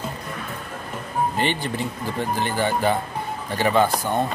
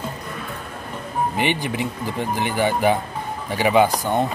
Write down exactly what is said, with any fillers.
Meio de brinco da, da, da gravação.